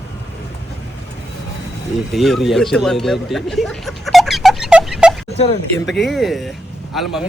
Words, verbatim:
ఇంతకీ వాళ్ళ మమ్మీ